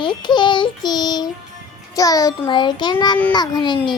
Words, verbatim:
খেলছি। চলো তোমাদেরকে রান্নাঘরে নিয়ে